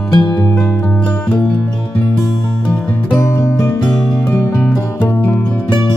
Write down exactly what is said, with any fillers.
(no speech)